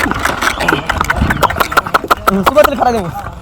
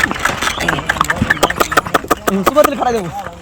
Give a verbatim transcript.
super তেল খাটা দেবো